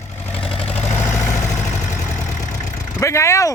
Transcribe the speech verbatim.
Bên ngay không?